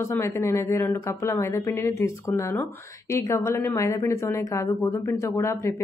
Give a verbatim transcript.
కోసం అయితే నేనైతే రెండు కప్పుల మైదాపిండిని తీసుకున్నాను. ఈ గవ్వలని మైదాపిండితోనే కాదు గోధుమ పిండితో కూడా ప్రిపేర్